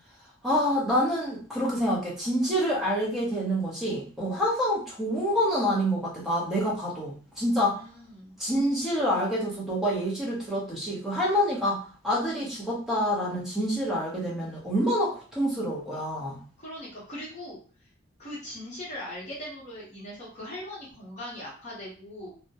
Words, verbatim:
아, 나는 그렇게 생각해. 진실을 알게 되는 것이 어, 항상 좋은 거는 아닌 것 같아. 나, 내가 봐도. 진짜 음, 진실을 알게 돼서 너가 예시를 들었듯이 그 할머니가 아들이 죽었다라는 진실을 알게 되면 얼마나 고통스러울 거야. 그러니까 그리고 그 진실을 알게 됨으로 인해서 그 할머니 건강이 악화되고